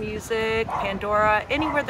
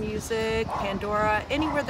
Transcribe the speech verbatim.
Music, Pandora, anywhere that